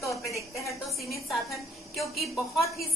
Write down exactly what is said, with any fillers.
तौर पे देखते हैं तो सीमित साधन, क्योंकि बहुत ही